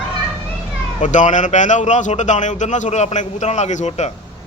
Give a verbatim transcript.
ਉਹ ਦਾਣਿਆਂ ਨੂੰ ਪੈਂਦਾ ਉਰਾਂ ਸੁੱਟ ਦਾਣੇ ਉਧਰ ਨਾ ਸੁੱਟ ਆਪਣੇ ਕਬੂਤਰਾਂ ਲਾਗੇ ਸੁੱਟ